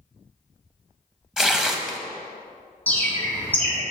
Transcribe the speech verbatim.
(no speech)